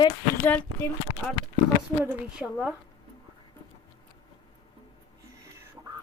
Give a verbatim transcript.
Evet, düzelttim. Artık kasmıyordur inşallah.